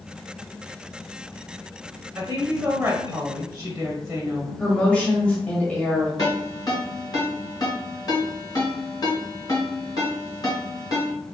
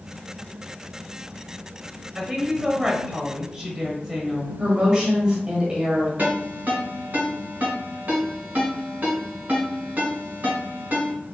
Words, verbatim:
I think he's all right, Polly, she dared say no. Her motions and air.